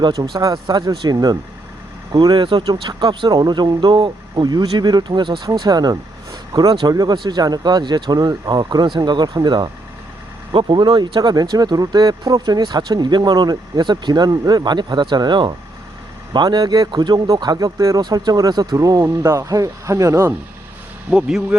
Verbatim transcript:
좀 싸, 싸질 수 있는, 그래서 좀 차값을 어느 정도 그 유지비를 통해서 상쇄하는 그런 전략을 쓰지 않을까 이제 저는 어, 그런 생각을 합니다. 그 보면은 이 차가 맨 처음에 들어올 때 풀옵션이 사천이백만 원에서 비난을 많이 받았잖아요. 만약에 그 정도 가격대로 설정을 해서 들어온다 하, 하면은 뭐 미국에